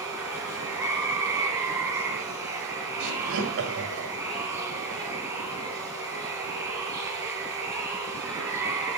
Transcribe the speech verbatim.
(no speech)